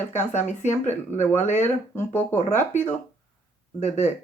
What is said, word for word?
alcanza a mí siempre. Le voy a leer un poco rápido desde